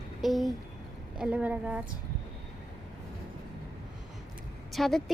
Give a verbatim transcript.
এই অ্যালোভেরা গাছ ছাদের